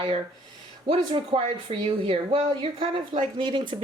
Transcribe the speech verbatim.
What is required for you here? Well, you're kind of like needing to be